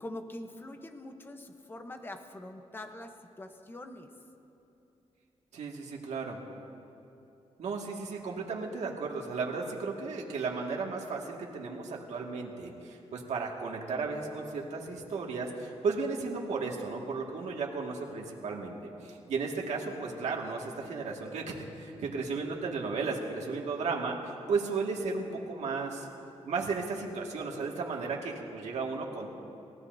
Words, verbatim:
como que influyen mucho en su forma de afrontar las situaciones. Sí, sí, sí, claro. No, sí, sí, sí, completamente de acuerdo. O sea, la verdad sí creo que, que la manera más fácil que tenemos actualmente, pues para conectar a veces con ciertas historias, pues viene siendo por esto, ¿no? Por lo que uno ya conoce principalmente. Y en este caso, pues claro, ¿no? Es esta generación que, que, que creció viendo telenovelas, que creció viendo drama, pues suele ser un poco más, más en esta situación, o sea, de esta manera que llega uno con